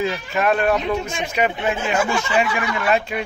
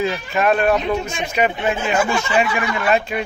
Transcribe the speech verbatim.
ख्याल है, आप लोग सब्सक्राइब करेंगे, हमें शेयर करेंगे, लाइक करेंगे।